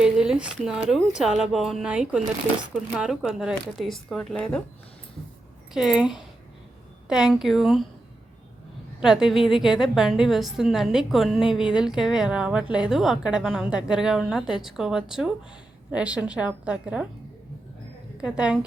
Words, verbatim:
కేజీలు ఇస్తున్నారు, చాలా బాగున్నాయి. కొందరు తీసుకుంటున్నారు, కొందరు అయితే తీసుకోవట్లేదు. Okay, thank you. ప్రతి వీధికి అయితే బండి వస్తుందండి, కొన్ని వీధులకి రావట్లేదు. అక్కడ మనం దగ్గరగా ఉన్నా తెచ్చుకోవచ్చు రేషన్ షాప్ దగ్గర. Okay, thank you.